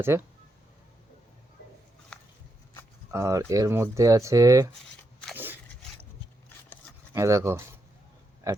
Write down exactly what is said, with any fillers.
আছে আর এর মধ্যে আছে এ দেখো